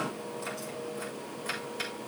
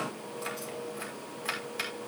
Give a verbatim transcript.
(no speech)